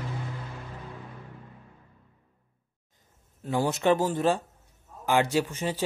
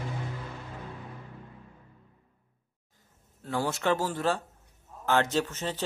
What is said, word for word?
নমস্কার বন্ধুরা, আর জে ফুশনের